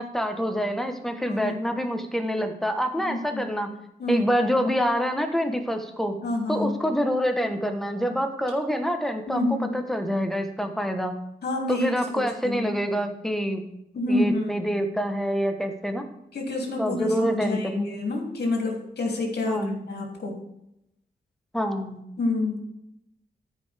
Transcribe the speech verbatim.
Start हो जाए ना इसमें, फिर बैठना भी मुश्किल नहीं लगता। आप ना ऐसा करना, एक हम्म। बार जो अभी आ रहा है ना ट्वेंटी फर्स्ट को, हाँ तो हाँ। उसको जरूर अटेंड करना है। जब आप करोगे ना अटेंड, तो आपको हम्म। पता चल जाएगा इसका फायदा। हाँ मैं तो फिर यही आपको सोच ऐसे रही नहीं हूँ। लगेगा कि हम्म ये इतनी हम्म। देर का है या कैसे ना। क्योंकि उसमें तो आप पूरा जरूर अटेंड करना। समझाएंगे ना कि मतलब कैसे क्या हाँ करना है आपको। हाँ। हम्म।